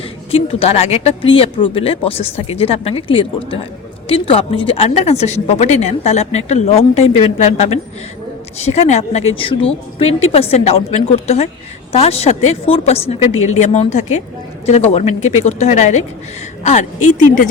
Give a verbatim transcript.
কিন্তু তার আগে একটা প্রি অ্যাপ্রুভেলের প্রসেস থাকে যেটা আপনাকে ক্লিয়ার করতে হয়। কিন্তু আপনি যদি আন্ডার কনস্ট্রাকশন প্রপার্টি নেন তাহলে আপনি একটা লং টাইম পেমেন্ট প্ল্যান পাবেন। সেখানে আপনাকে শুধু টোয়েন্টি পার্সেন্ট ডাউন পেমেন্ট করতে হয়, তার সাথে ফোর পার্সেন্ট একটা ডিএলডি অ্যামাউন্ট থাকে যেটা গভর্নমেন্টকে পে করতে হয় ডাইরেক্ট। আর এই তিনটে